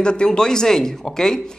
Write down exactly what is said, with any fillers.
ainda tenho dois N, ok?